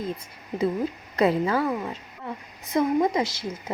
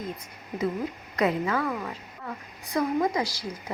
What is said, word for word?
दूर करणार. सहमत असशील तर